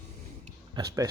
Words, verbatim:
Aspetta.